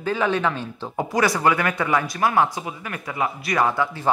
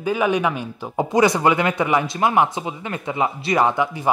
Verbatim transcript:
dell'allenamento. Oppure se volete metterla in cima al mazzo potete metterla girata di